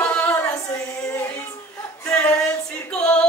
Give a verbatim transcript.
las series del circo.